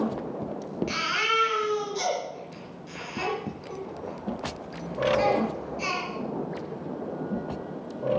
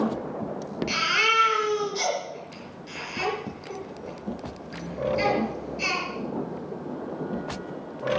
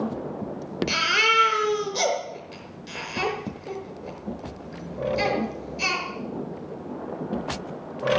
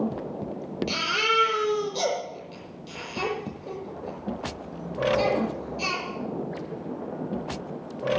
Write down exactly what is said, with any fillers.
(no speech)